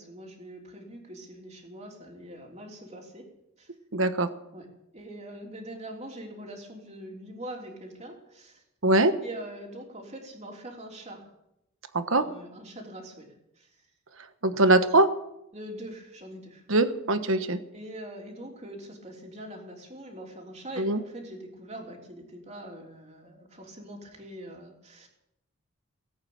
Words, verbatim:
Moi, je lui ai prévenu que s'il venait chez moi, ça allait, heu, mal se passer. D'accord. Ouais et heu, beh, dernièrement, j'ai une relation de huit mois avec quelqu'un Ouais. et heu, donc en fait, il m'a offert un chat, Encore? heu, un chat de race, ouais. Donc tu en as trois? Heu, deux, j'en ai deux deux? OK, OK. et heu et donc heu, ça se passait bien la relation. Il m'a offert un chat et Mmh puis mh. en fait, j'ai découvert, bah, qu'il était pas, heu, forcément très, heu